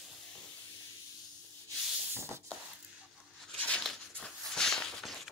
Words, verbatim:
(no speech)